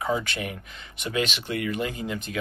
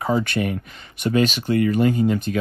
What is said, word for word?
card chain. So basically you're linking them together.